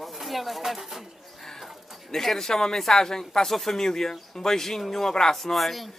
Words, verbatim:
E ela está vestida. Quer deixar uma mensagem para a sua família? Um beijinho e um abraço, não é? Sim.